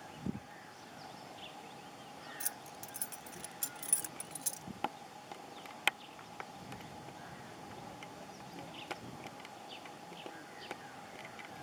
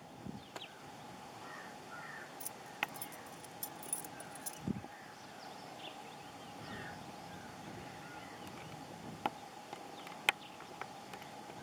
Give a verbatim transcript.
(no speech)